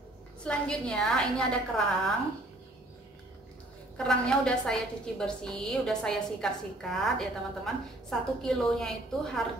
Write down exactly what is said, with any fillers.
Selanjutnya ini ada kerang. Kerangnya udah saya cuci bersih, udah saya sikat-sikat ya teman-teman. Satu kilonya itu harga